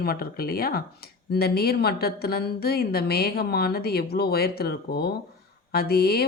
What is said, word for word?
மட்டம் இருக்கு இல்லையா, இந்த நீர் மட்டத்துலேருந்து இந்த மேகமானது எவ்வளோ உயரத்தில் இருக்கோ அதே